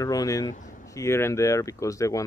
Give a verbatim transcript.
running here and there because they want